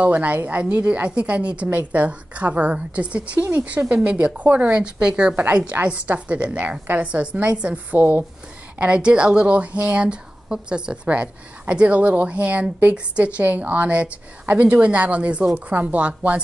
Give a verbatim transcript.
Oh, and I, I needed, I think I need to make the cover just a teeny, should have been maybe a quarter inch bigger, but I, I stuffed it in there. Got it so it's nice and full. And I did a little hand, whoops, that's a thread. I did a little hand big stitching on it. I've been doing that on these little crumb block ones.